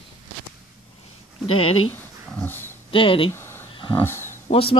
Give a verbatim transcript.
Daddy? Daddy? Huh? What's my